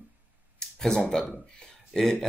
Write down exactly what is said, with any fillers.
présentable. Et